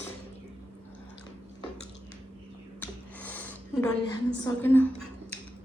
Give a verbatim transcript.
डॉली हमें सके ना